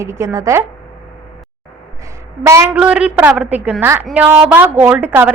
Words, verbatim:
ഇരിക്കുന്നത് ബാംഗ്ലൂരിൽ പ്രവർത്തിക്കുന്ന നോവ ഗോൾഡ് കവർ